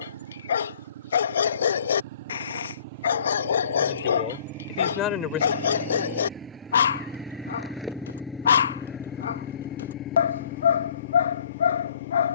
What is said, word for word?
if you will. He's not an aristocrat.